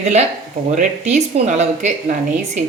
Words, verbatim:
இதில் இப்போ ஒரு டீஸ்பூன் அளவுக்கு நான் நெய் சேர்த்து